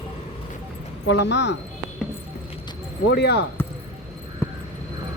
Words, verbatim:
போகலாமா? ஓடியா.